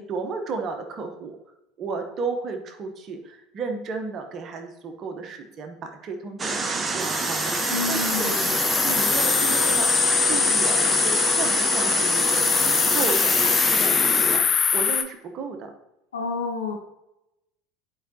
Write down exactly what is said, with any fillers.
多么重要的客户，我都会出去认真地给孩子足够的时间，把这通电话做好。为什么有的时候你要知道，就是我一个控制控制一个够的一个质量，我认为是不够的。哦。